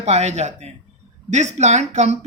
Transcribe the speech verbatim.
पाए जाते हैं। This plant